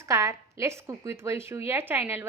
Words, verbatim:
नमस्कार, let's cook with Vaishu या चॅनलवर